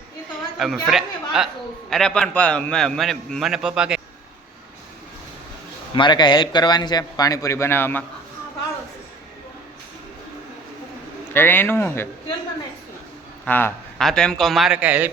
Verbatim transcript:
અરે પણ મને મને પપ્પા કે મારે કાંઈ હેલ્પ કરવાની છે પાણીપુરી બનાવવામાં? એનું શું છે? હા હા તો એમ કહું મારે કાંઈ હેલ્પ